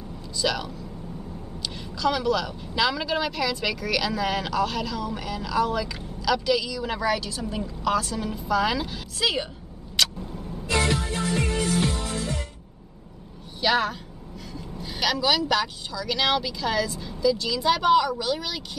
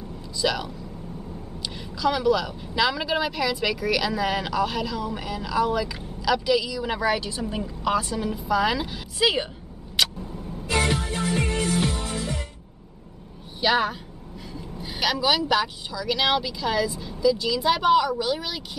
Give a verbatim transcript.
So, comment below. Now I'm gonna go to my parents' bakery and then I'll head home and I'll like update you whenever I do something awesome and fun. See ya! Yeah. I'm going back to Target now because the jeans I bought are really, really cute.